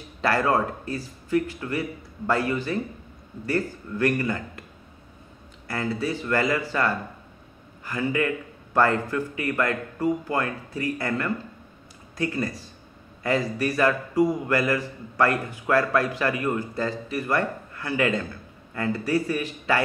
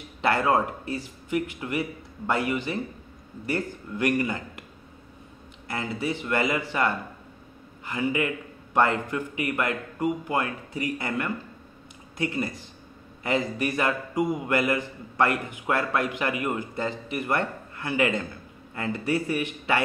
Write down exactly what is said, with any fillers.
tie rod is fixed with by using this wing nut, and these valves are one hundred by fifty by two point three millimeters thickness. As these are two valves, pipe, square pipes are used, that is why one hundred millimeters, and this is tie